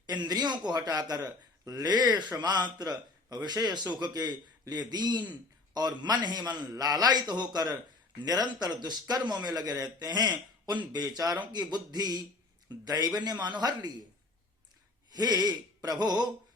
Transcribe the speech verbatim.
इंद्रियों को हटाकर लेश मात्र विषय सुख के लिए दीन और मन ही मन लालायित होकर निरंतर दुष्कर्मों में लगे रहते हैं, उन बेचारों की बुद्धि दैव ने मानो हर ली। हे प्रभो,